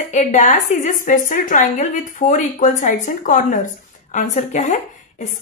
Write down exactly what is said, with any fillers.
A dash is a special triangle with four equal sides and corners. Answer क्या है?